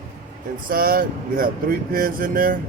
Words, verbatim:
Inside, we have three pins in there.